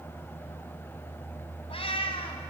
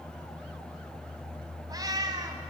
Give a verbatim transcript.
(no speech)